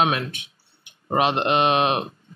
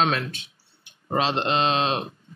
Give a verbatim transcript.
comment rather uh